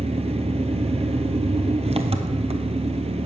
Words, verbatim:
(no speech)